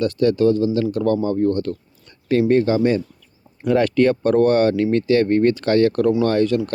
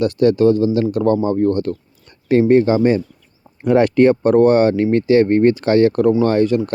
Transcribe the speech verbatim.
હસ્તે ધ્વજવંદન કરવામાં આવ્યું હતું. ટીંબી ગામે રાષ્ટ્રીય પર્વ નિમિત્તે વિવિધ કાર્યક્રમોનું આયોજન